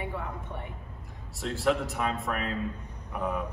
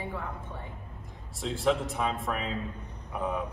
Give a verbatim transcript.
and go out and play. So you said the time frame uh,